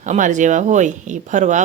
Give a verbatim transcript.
અમારા જેવા હોય એ ફરવા